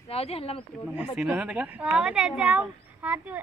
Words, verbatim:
जाऊ दे हल्ला मत करू. मशीन आहे का? हात